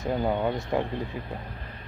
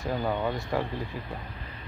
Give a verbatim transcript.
Olha o estado que ele ficou.